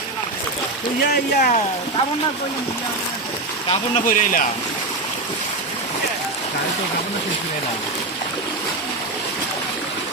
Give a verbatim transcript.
ইয়া ইয়া কাবন না কই কাবন না কই রাইলা গাড়ি তো কাবন না শেষ হইলা